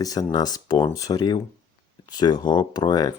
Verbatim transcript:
На спонсорів цього проекту.